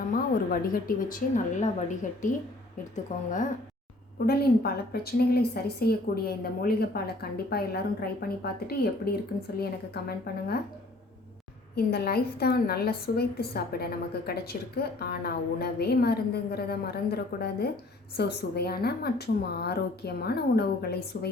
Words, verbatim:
நம்ம ஒரு வடிகட்டி வச்சு நல்லா வடிகட்டி எடுத்துக்கோங்க. உடலின் பல பிரச்சனைகளை சரி செய்யக்கூடிய இந்த மூலிகை பாலை கண்டிப்பாக எல்லோரும் ட்ரை பண்ணி பார்த்துட்டு எப்படி இருக்குன்னு சொல்லி எனக்கு கமெண்ட் பண்ணுங்கள். இந்த லைஃப் தான் நல்லா சுவைத்து சாப்பிட நமக்கு கிடச்சிருக்கு. ஆனால் உணவே மருந்துங்கிறத மறந்துடக்கூடாது. ஸோ சுவையான மற்றும் ஆரோக்கியமான உணவுகளை சுவை